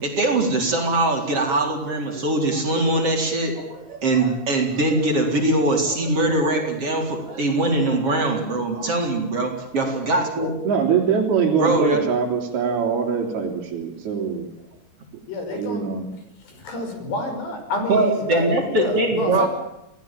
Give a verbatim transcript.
If they was to somehow get a hologram of Soulja Slim on that shit and and then get a video of C Murder rapping down for, they winning them grounds, bro. I'm telling you, bro. Y'all forgot. No, they're definitely going bro, to play Chopper style, all that type of shit. So yeah, they going. Because why not? I mean, that, that's the thing, bro.